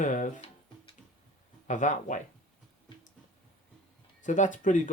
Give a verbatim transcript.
curve are that way. So that's pretty good.